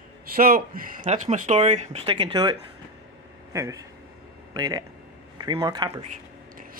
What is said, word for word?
So, that's my story. I'm sticking to it. There's, look at that. Three more coppers.